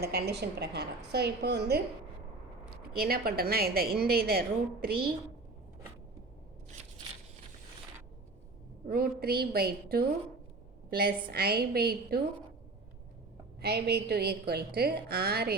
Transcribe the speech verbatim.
அந்த கண்டிஷன் பிரகாரம். ஸோ இப்போ வந்து என்ன பண்ணுறேன்னா இதை இந்த இதை root three root three by two plus I by two I by two equal to R